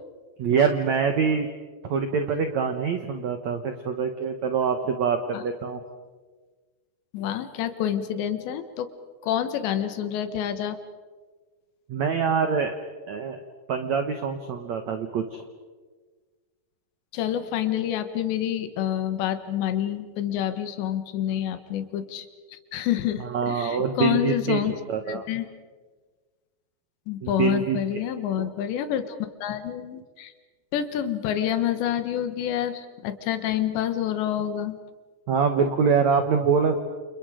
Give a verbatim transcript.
यार मैं भी थोड़ी देर पहले गाने ही सुन रहा था, फिर सोचा कि चलो आपसे बात कर लेता हूँ। वाह, क्या कोइंसिडेंस है। तो कौन से गाने सुन रहे थे आज आप? मैं यार अ, पंजाबी सॉन्ग सुन रहा था अभी कुछ। चलो फाइनली आपने मेरी अ, बात मानी। पंजाबी सॉन्ग सुने आपने कुछ? हाँ, और कौन से दिलजीत के ही सॉन्ग सुन सुन रहा रहे था। थे? बहुत दिलजीत के। बढ़िया, बहुत बढ़िया, फिर तो मजा आ रही होगी। फिर तो बढ़िया मजा आ रही होगी यार। अच्छा टाइम पास हो रहा होगा। हाँ बिल्कुल यार, आपने बोला